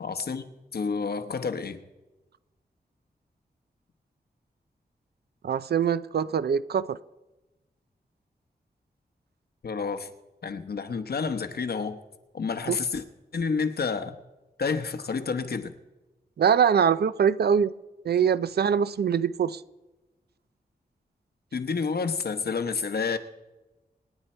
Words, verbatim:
عاصمة قطر ايه؟ عاصمة قطر ايه؟ قطر. برافو. يعني ده احنا طلعنا مذاكرين اهو. امال شفت؟ حسستني ان انت تايه في الخريطة ليه كده؟ لا لا، انا عارفين الخريطة قوي. هي بس احنا بس بنديك فرصة. تديني فرصة. سلام يا سلام.